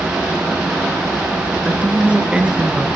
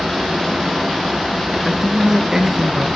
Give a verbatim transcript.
I don't know anything about